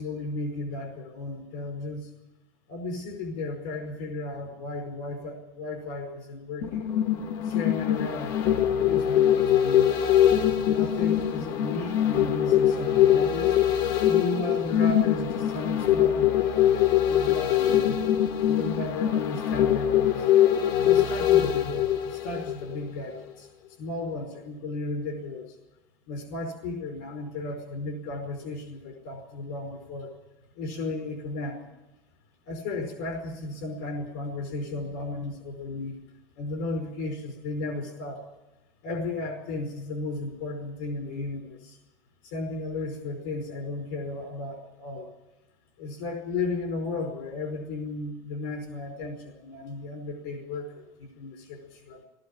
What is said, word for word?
slowly making that their own intelligence. I'll be sitting there trying to figure out why the Wi-Fi, Wi-Fi isn't working, staring at around like this because nothing is me or missing something obvious. Meanwhile, the router is just telling me you'll never understand it. It's not just it's not just the big gadgets. Small ones are equally ridiculous. My smart speaker now interrupts the mid-conversation if I talk too long before issuing a command. I swear it's practicing some kind of conversational dominance over me, and the notifications, they never stop. Every app thinks it's the most important thing in the universe, sending alerts for things I don't care about all. It's like living in a world where everything demands my attention, and I'm the underpaid worker keeping the service running.